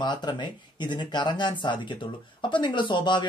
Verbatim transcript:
മാത്രമേ ഇതിന് കറങ്ങാൻ സാധിക്കത്തുള്ളൂ. അപ്പൊ നിങ്ങൾ സ്വാഭാവിക